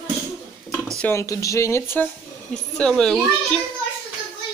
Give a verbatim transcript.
Все, он тут женится из целой утки.